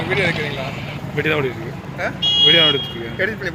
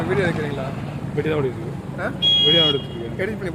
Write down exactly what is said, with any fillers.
Video எடுக்கிறீங்களா? Video தான் ஓடிட்டு இருக்கு. வீடியோ எடுத்துட்டு இருக்கேன்.